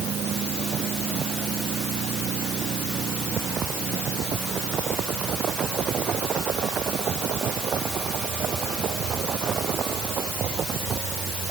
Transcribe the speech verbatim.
(no speech)